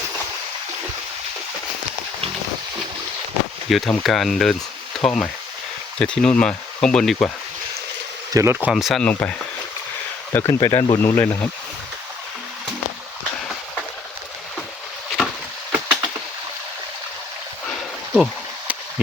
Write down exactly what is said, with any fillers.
เดี๋ยวทำการเดินท่อใหม่จากที่นู่นมาข้างบนดีกว่าจะลดความสั้นลงไปแล้วขึ้นไปด้านบนนู้นเลยนะครับโอ้